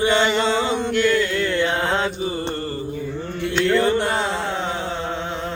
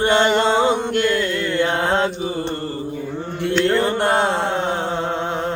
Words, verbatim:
রঙে আগুন দিও না।